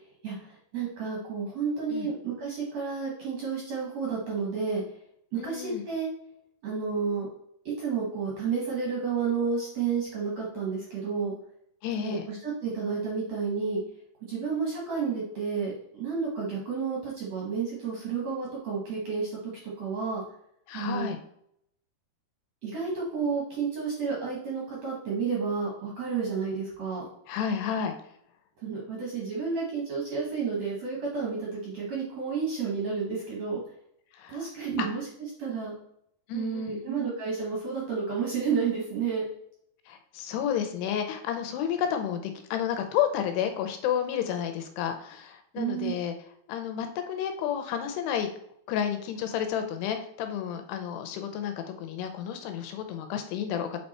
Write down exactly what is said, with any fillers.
いや、なんかこうほんとにうん。昔から緊張しちゃう方だったので、うーん。昔って、あの、いつもこう試される側の視点しかなかったんですけど、そう、おっええええ。しゃっていただいたみたいに、こう自分も社会に出て、何度か逆の立場、面接をする側とかを経験した時とかは、あのはい。意外とこう緊張してる相手の方って見れば分かるじゃないですか。はいはい。その、私自分が緊張しやすいので、そういう方を見た時逆に好印象になるんですけど、確かにあ。もしかしたら、ううんうん、今の会社もそうだったのかもしれないですね。そうですね。あの、そういう見方もできあの、なんかトータルでこう人を見るじゃないですか。なのうん。で、あの、全くね、こう話せないくらいに緊張されちゃうとね、多分あの、仕事なんか特にね、この人にお仕事任していいんだろうか